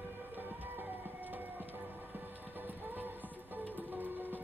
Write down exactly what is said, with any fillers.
(no speech)